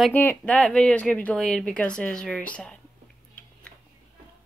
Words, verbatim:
Like, that video is going to be deleted because it is very sad.